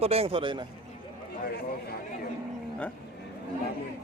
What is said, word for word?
ตัวแดงเท่าไหร่นะฮะ